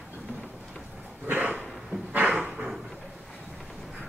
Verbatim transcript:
(no speech)